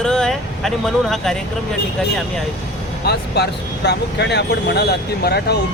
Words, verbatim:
आहे आणि म्हणून हा कार्यक्रम या ठिकाणी आम्ही आयोजित. आज प्रामुख्याने आपण म्हणालात की मराठा